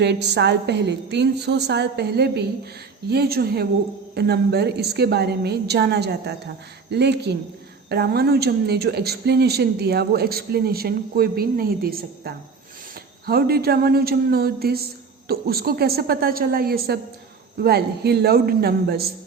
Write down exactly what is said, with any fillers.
डेढ़ साल पहले, तीन सौ साल पहले भी ये जो है वो नंबर इसके बारे में जाना जाता था, लेकिन रामानुजम ने जो एक्सप्लेनेशन दिया वो एक्सप्लेनेशन कोई भी नहीं दे सकता। How did Ramanujan no this? तो उसको कैसे पता चला ये सब? Well, he loved numbers.